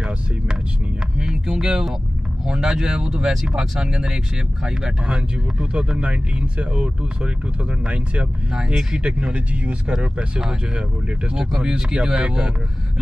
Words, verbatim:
से ही मैच नहीं है, क्योंकि होंडा जो है वो तो वैसे ही पाकिस्तान के अंदर एक शेप खाई बैठा है। हाँ जी, वो दो हज़ार उन्नीस से ओ टू सॉरी दो हज़ार नौ से अब एक ही टेक्नोलॉजी यूज कर रहे और पैसे हाँ, वो जो है वो लेटेस्ट वो कभी उसकी जो है वो